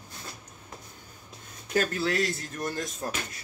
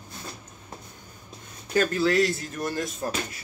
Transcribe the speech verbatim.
Can't be lazy doing this fucking shit.